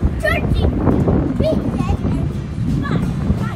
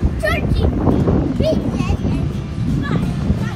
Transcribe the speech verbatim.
Turkey, three legs and five.